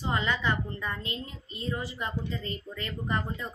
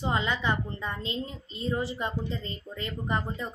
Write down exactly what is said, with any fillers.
so అలా కాకుండా నేను ఈ రోజు కాకుంటే రేపు రేపు కాకుంటే